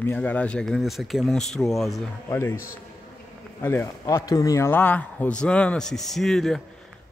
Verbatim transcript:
Minha garagem é grande, essa aqui é monstruosa. Olha isso. Olha, ó a turminha lá, Rosana, Cecília,